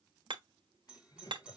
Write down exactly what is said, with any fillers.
(no speech)